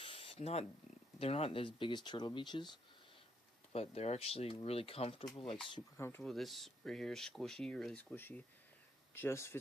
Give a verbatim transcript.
not they're not as big as Turtle Beaches, but they're actually really comfortable, like super comfortable. This right here is squishy, really squishy. Just fits